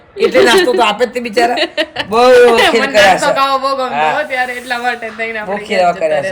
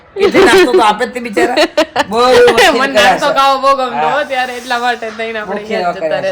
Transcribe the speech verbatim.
એટલે નાસ્તો તો આપે જ તે બિચારા. બહુ નાસ્તો ખાવો બહુ ગમતો ત્યારે એટલા માટે થઈને આપણે